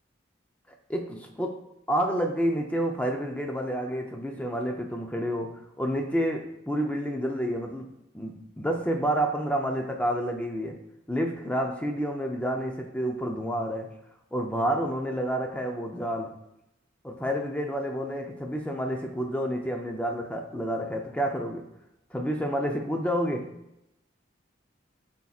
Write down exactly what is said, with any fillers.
एक वो आग लग गई नीचे, वो फायर ब्रिगेड वाले आ गए, छब्बीसवें माले पे तुम खड़े हो और नीचे पूरी बिल्डिंग जल रही है, मतलब दस से बारह पंद्रह माले तक आग लगी हुई है, लिफ्ट खराब, सीढ़ियों में भी जा नहीं सकते, ऊपर धुआं आ रहा है और बाहर उन्होंने लगा रखा है वो जाल। और फायर ब्रिगेड वाले बोले हैं कि छब्बीसवें माले से कूद जाओ, नीचे हमने जाल रखा लगा रखा है, तो क्या करोगे? छब्बीसवें माले से कूद जाओगे?